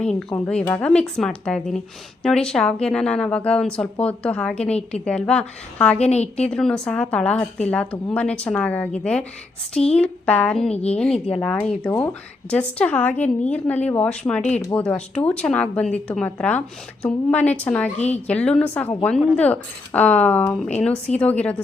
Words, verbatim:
ಹಿಂಡ್ಕೊಂಡು ಇವಾಗ ಮಿಕ್ಸ್ ಮಾಡ್ತಾ ಇದ್ದೀನಿ ನೋಡಿ. ಶಾವಿಗೆನ ನಾನು ಅವಾಗ ಒಂದು ಸ್ವಲ್ಪ ಹೊತ್ತು ಹಾಗೇ ಇಟ್ಟಿದ್ದೆ ಅಲ್ವಾ, ಹಾಗೇ ಇಟ್ಟಿದ್ರೂ ಸಹ ತಳ ಹತ್ತಿಲ್ಲ, ತುಂಬಾ ಚೆನ್ನಾಗಾಗಿದೆ. ಸ್ಟೀಲ್ ಪ್ಯಾನ್ ಏನಿದೆಯಲ್ಲ ಇದು ಜಸ್ಟ್ ಹಾಗೆ ನೀರಿನಲ್ಲಿ ವಾಶ್ ಮಾಡಿ ಇಡ್ಬೋದು, ಅಷ್ಟು ಚೆನ್ನಾಗಿ ಬಂದಿತ್ತು ಮಾತ್ರ, ತುಂಬಾ ಚೆನ್ನಾಗಿ. ಎಲ್ಲೂ ಸಹ ಒಂದು ಏನು ಸೀದೋಗಿರೋದು